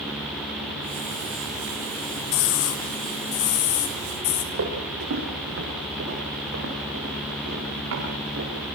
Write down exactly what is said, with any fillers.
(no speech)